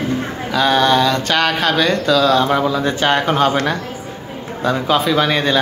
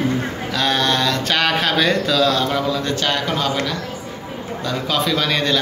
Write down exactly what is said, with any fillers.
চা খাবে, তো আমরা বললাম যে চা এখন হবে না, আমি কফি বানিয়ে দিলাম।